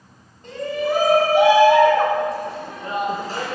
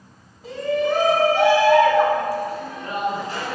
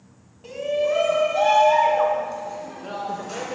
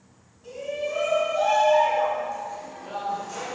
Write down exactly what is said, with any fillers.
(no speech)